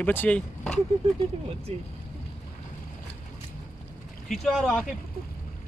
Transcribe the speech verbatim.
बच्ची आई बच्ची खींचो यार आके